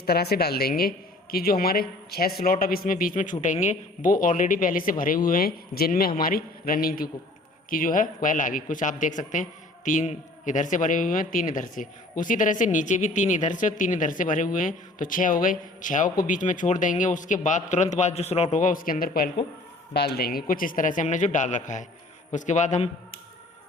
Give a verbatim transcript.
इस तरह से डाल देंगे कि जो हमारे छह स्लॉट अब इसमें बीच में छूटेंगे वो ऑलरेडी पहले से भरे हुए हैं, जिनमें हमारी रनिंग की की जो है कॉइल आ गई। कुछ आप देख सकते हैं, तीन इधर से भरे हुए हैं, तीन इधर से। उसी तरह से नीचे भी तीन इधर से और तीन इधर से भरे हुए हैं, तो छः हो गए। छः को बीच में छोड़ देंगे, उसके बाद तुरंत बाद जो स्लॉट होगा उसके अंदर कॉइल को डाल देंगे। कुछ इस तरह से हमने जो डाल रखा है। उसके बाद हम